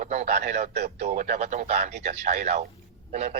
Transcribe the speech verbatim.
ก็ต้องการให้เราเติบโตพระเจ้าก็ต้องการที่จะใช้เราดังนั้น